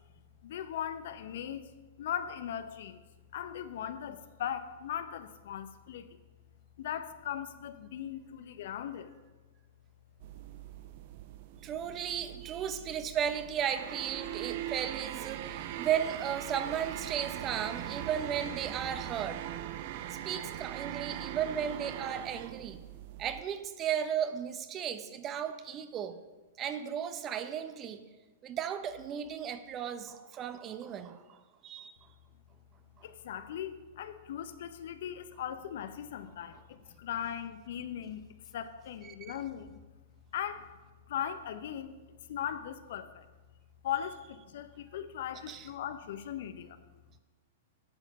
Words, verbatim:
They want the image, not the inner change, and they want the respect, not the responsibility. That comes with being truly grounded. Truly, true spirituality, I feel, feel is when uh, someone stays calm even when they are hurt, speaks kindly even when they are angry, admits their uh, mistakes without ego, and grows silently without needing applause from anyone. Exactly, and true spirituality is also messy sometimes. It's crying, healing, accepting, learning, and trying again. It's not this perfect. Polished picture people try to show on social media.